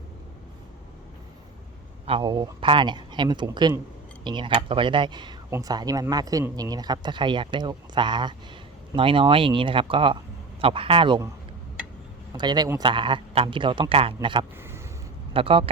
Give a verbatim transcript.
เอาผ้าเนี่ยให้มันสูงขึ้นอย่างนี้นะครับเราก็จะได้องศาที่มันมากขึ้นอย่างนี้นะครับถ้าใครอยากได้องศาน้อยๆอย่างนี้นะครับก็เอาผ้าลงมันก็จะได้องศาตามที่เราต้องการนะครับแล้วก็